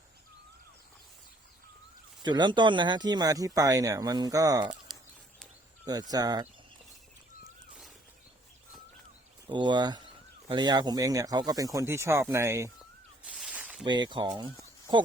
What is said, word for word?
จุดเริ่มต้นนะฮะที่มาที่ไปเนี่ยมันก็เกิดจากตัวภรรยาผมเองเนี่ยเขาก็เป็นคนที่ชอบในเวของ